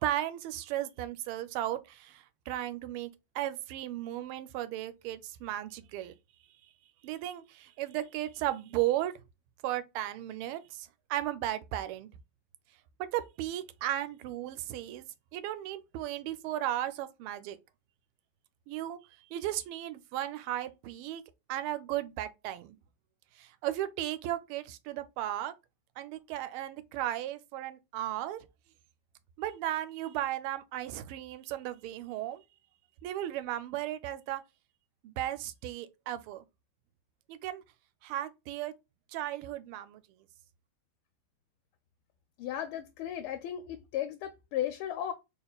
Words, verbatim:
Parents stress themselves out trying to make every moment for their kids magical. They think if the kids are bored for ten minutes, I'm a bad parent. But the peak and rule says you don't need twenty-four hours of magic. You you just need one high peak and a good bedtime. If you take your kids to the park and they ca- and they cry for an hour, but then you buy them ice creams on the way home, they will remember it as the best day ever. You can hack their childhood memories. Yeah, that's great. I think it takes the pressure off